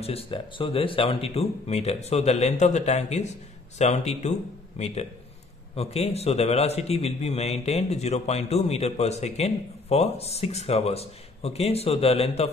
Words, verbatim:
is that. So there is seventy-two meter. So the length of the tank is seventy-two meter. Okay, so the velocity will be maintained zero point two meter per second for six hours. Okay, so the length of